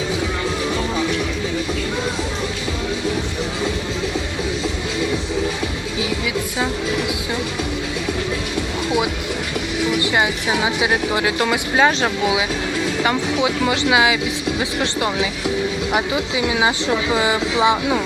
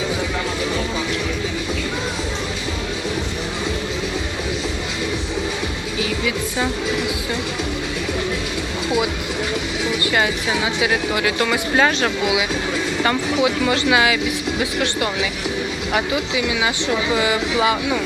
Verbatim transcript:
Ібіца. Все. Вход, виходить, на територію. То ми з пляжа були, там вход можна безкоштовний. А тут іменно, щоб плав... ну,